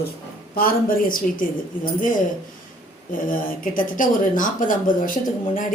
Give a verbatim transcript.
பாரம்பரிய ஸ்வீட் இது இது வந்து கிட்டத்தட்ட ஒரு நாற்பது ஐம்பது வருஷத்துக்கு முன்னாடி